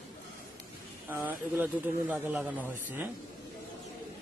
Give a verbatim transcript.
এগুলো দুটো নুন আগে লাগানো হয়েছে।